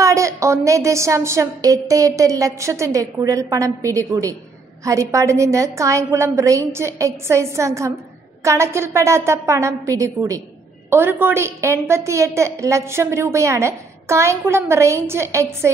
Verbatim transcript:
ഹരിപ്പാട് ഒന്നേ ദശാംശം എട്ട് എട്ട് ലക്ഷത്തിന്റെ കുഴൽപ്പണം പിടികൂടി. ഹരിപ്പാട് നിന്ന് കായംകുളം റേഞ്ച് എക്സൈസ് സംഘം കണക്കിൽപ്പെടാത്ത പണം പിടികൂടി. ഒരു കോടി എൺപത്തിയെട്ട് ലക്ഷം രൂപയാണ് കായംകുളം റേഞ്ച് എക്സൈസ്